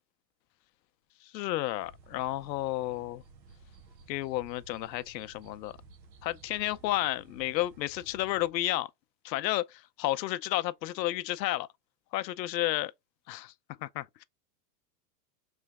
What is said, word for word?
是，然后给我们整的还挺什么的。他天天换，每个每次吃的味儿都不一样。反正好处是知道它不是做的预制菜了，坏处就是